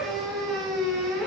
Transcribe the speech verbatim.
(no speech)